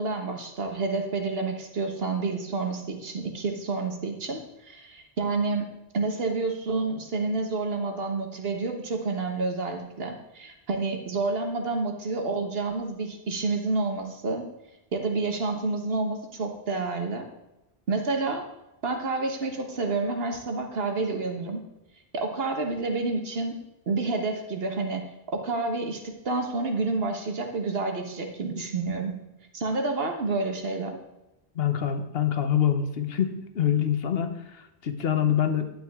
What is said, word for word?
en başta hedef belirlemek istiyorsan bir yıl sonrası için, iki yıl sonrası için. Yani ne seviyorsun, seni ne zorlamadan motive ediyor, bu çok önemli özellikle. Hani zorlanmadan motive olacağımız bir işimizin olması ya da bir yaşantımızın olması çok değerli. Mesela ben kahve içmeyi çok seviyorum ve her sabah kahveyle uyanırım. Ya o kahve bile benim için bir hedef gibi, hani o kahveyi içtikten sonra günüm başlayacak ve güzel geçecek gibi düşünüyorum. Sende de var mı böyle şeyler? Ben kahve, ben kahve bağımlısıyım. Öyle diyeyim sana. Ciddi anlamda ben de